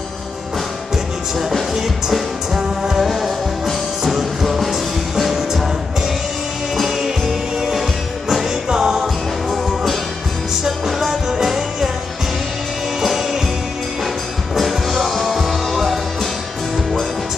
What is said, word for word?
เป็นที่ฉันคิดถึงเธอส่วนคนที่อยู่ทางนี้ไม่ต้องห่วงฉันดูแลตัวเองอย่างดีรอวันวัน